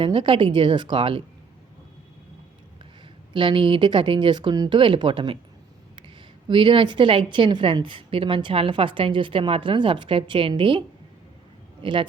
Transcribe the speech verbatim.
విధంగా కటింగ్ చేసేసుకోవాలి. ఇలా నీట్గా కటింగ్ చేసుకుంటూ వెళ్ళిపోవటమే. వీడియో నచ్చితే లైక్ చేయండి ఫ్రెండ్స్. మీరు మన ఛానల్ ఫస్ట్ టైం చూస్తే మాత్రం సబ్స్క్రైబ్ చేయండి. ఇలా